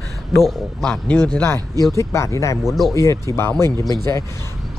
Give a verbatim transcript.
độ bản như thế này, yêu thích bản như này, muốn độ y hệt thì báo mình thì mình sẽ